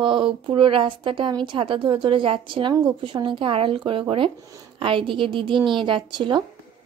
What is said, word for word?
পুরো রাস্তাটা আমি ছাতা ধরে ধরে যাচ্ছিলাম গোপু সোনাকে আড়াল করে করে, আর এদিকে দিদি নিয়ে যাচ্ছিল।